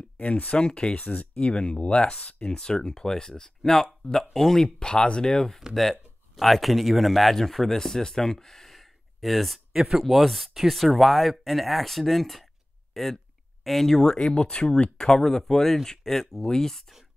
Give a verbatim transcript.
in some cases even less in certain places. Now, the only positive that I can even imagine for this system is if it was to survive an accident it and you were able to recover the footage, at least